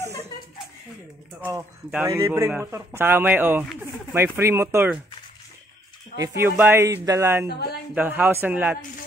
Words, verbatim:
Oh, may libreng motor pa. Saka may oh, may free motor. If you buy the land, the house and lot.